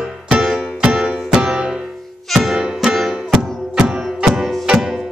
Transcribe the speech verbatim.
(no speech)